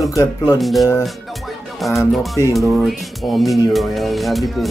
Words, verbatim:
Look at Plunder, um, not Payload or Mini Royal.